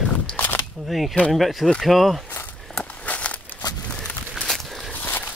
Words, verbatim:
I think coming back to the car.